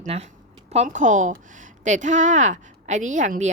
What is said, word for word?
นะพร้อมคอแต่ถ้าอันนี้อย่างเดียว